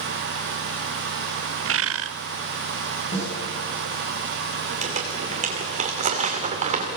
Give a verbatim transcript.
(no speech)